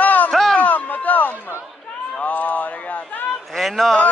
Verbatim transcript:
Tom! Tom! Tom! No, ragazzi! Eh no!